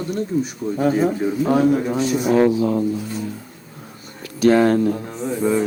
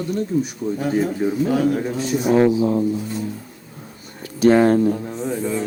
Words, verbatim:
adına gümüş koydu diye biliyorum. Aynen, öyle bir şey. Allah Allah ya. Yani. Böyle.